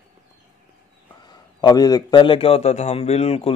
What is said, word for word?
अब ये देख, पहले क्या होता था, हम बिल्कुल